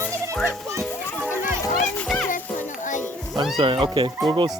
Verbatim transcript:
I'm sorry. Okay, we'll go.